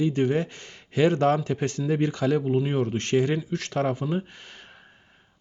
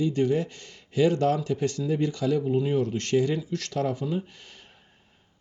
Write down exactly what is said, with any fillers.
ve her dağın tepesinde bir kale bulunuyordu. Şehrin üç tarafını